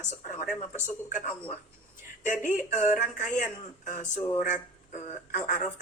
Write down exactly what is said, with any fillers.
orang-orang yang mempersukukan Allah. Jadi uh, rangkaian uh, surat uh, Al-A'raf